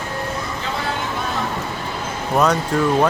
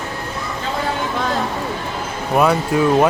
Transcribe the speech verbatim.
One, two, one.